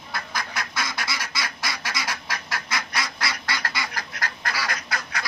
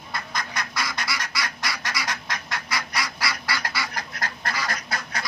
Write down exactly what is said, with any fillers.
(no speech)